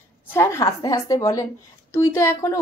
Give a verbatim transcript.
sir হাসতে হাসতে বলেন, তুই তো এখনো